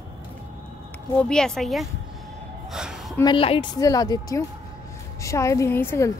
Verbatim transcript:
वो भी ऐसा ही है। मैं लाइट्स जला देती हूँ, शायद यहीं से जल